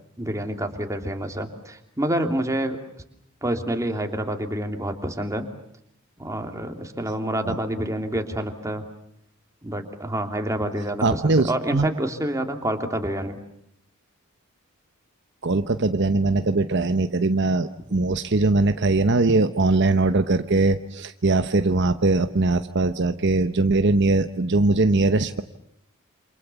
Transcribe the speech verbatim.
बिरयानी काफ़ी इधर फ़ेमस है। मगर मुझे पर्सनली हैदराबादी बिरयानी बहुत पसंद है और इसके अलावा मुरादाबादी बिरयानी भी अच्छा लगता है। बट हाँ, हैदराबादी ज़्यादा आपने पसंद है उस और इनफैक्ट उससे भी ज़्यादा कोलकाता बिरयानी। कोलकाता बिरयानी मैंने कभी ट्राई नहीं करी। मैं मोस्टली जो मैंने खाई है ना, ये ऑनलाइन ऑर्डर करके या फिर वहाँ पे अपने आसपास जाके, जो मेरे नियर जो मुझे नियरेस्ट